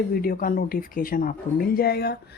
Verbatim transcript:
Video का notification आपको मिल जाएगा।